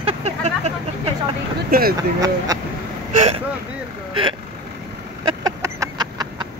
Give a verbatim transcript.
Anak ko din siya likod. Tingnan. So, Virgo.